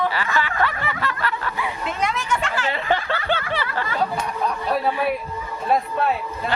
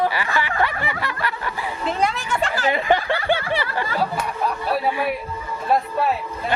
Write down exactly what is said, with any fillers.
Di na may kasakay. Oy, na may last five.